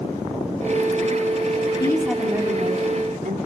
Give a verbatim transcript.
Please have a